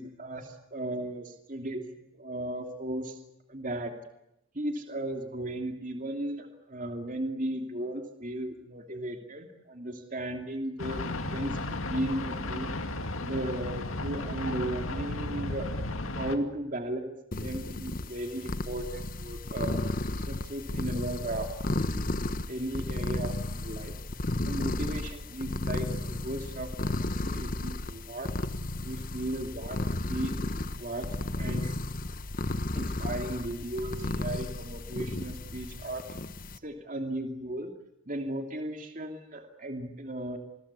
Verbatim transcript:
us a steady uh, force that keeps us going even uh, when we don't feel motivated. Understanding those things key to the to and learning how to balance them is very important for uh, success in our uh, any area of life. So motivation is like the ghost of success. It is what we feel, what we watch, and inspiring videos, hearing a motivational speech, or set a new goal. Then motivation uh,